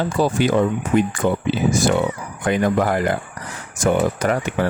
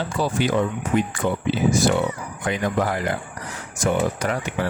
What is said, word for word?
coffee or with coffee. So, kayo na bahala. So, tara, tikman